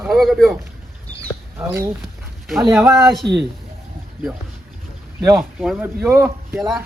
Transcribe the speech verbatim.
આવો કે બેહો આવો આ લેવા આવ્યા છીએ બેહો બેહો કોણ પીઓ પેલા